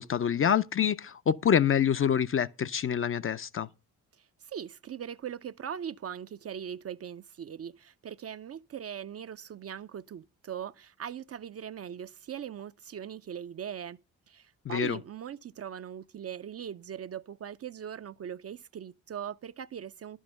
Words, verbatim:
ascoltato gli altri, oppure è meglio solo rifletterci nella mia testa? Sì, scrivere quello che provi può anche chiarire i tuoi pensieri, perché mettere nero su bianco tutto aiuta a vedere meglio sia le emozioni che le idee. Poi Vero? molti trovano utile rileggere dopo qualche giorno quello che hai scritto per capire se un